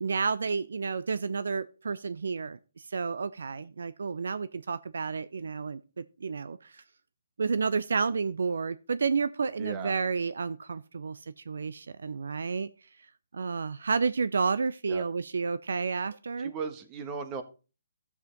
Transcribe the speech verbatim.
now they, you know, there's another person here. So, okay, like, oh, now we can talk about it, you know, and with, you know, with another sounding board. But then you're put in a Yeah. very uncomfortable situation, right? Uh, how did your daughter Yeah. feel? Was she okay She after? was, you know, no.